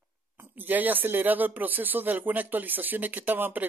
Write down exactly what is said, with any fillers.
y haya acelerado el proceso de algunas actualizaciones que estaban previstas.